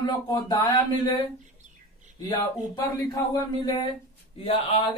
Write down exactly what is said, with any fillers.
हम लोग को दाया मिले या ऊपर लिखा हुआ मिले या आगे